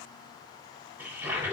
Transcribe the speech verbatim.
(no speech)